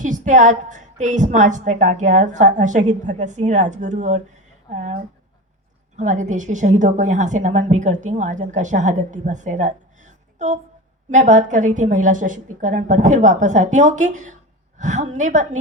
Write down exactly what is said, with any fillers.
खींचते आज तेईस मार्च तक आ गया। शहीद भगत सिंह, राजगुरु और आ, हमारे देश के शहीदों को यहाँ से नमन भी करती हूँ। आज उनका शहादत दिवस है। तो मैं बात कर रही थी महिला सशक्तिकरण पर, फिर वापस आती हूँ कि हमने